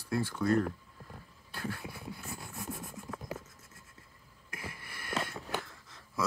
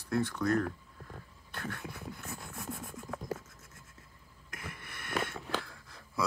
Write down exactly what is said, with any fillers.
Seems clear.